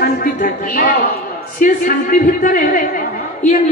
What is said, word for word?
शांति था से शांति भितर ये